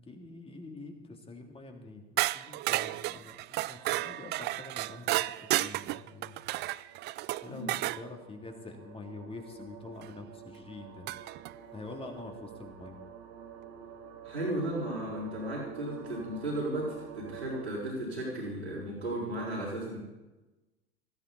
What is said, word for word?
Gitu, lagi poem nih. لو بيعرف يجزأ المية ويفصل ويطلع منها أكسجين ده هيولع نار في وسط المية. حلو ده، ما انت معاك تقدر تقدر بقى تتخيل انت قدرت تشكل مكون معين على اساس